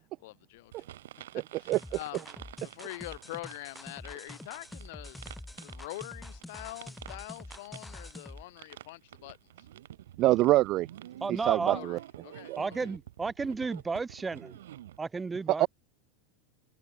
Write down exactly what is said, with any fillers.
Love the joke. um, before you go to program that, are, are you talking the, the rotary style dial phone or the one where you punch the buttons? No, the rotary. Oh, He's no, talking I, about the rotary. Okay. I can I can do both, Shannon. I can do both.